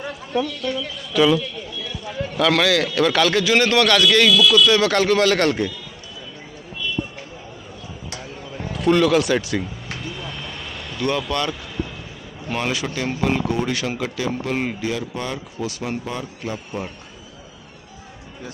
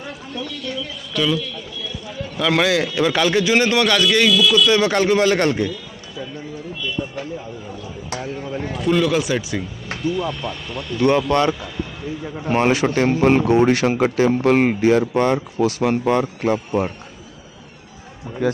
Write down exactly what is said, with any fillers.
চলো আর মানে এবার কালকের জন্য তোমাকে আজকেই বুক করতে হবে বা কালকে পারলে কালকে ফুল লোকাল সাইট সিং দুয়া park Mahaleshwar temple Gauri Shankar temple deer park postman park club park